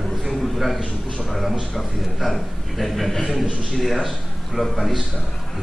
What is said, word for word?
La revolución cultural que supuso para la música occidental la implantación de sus ideas, Claude Paliska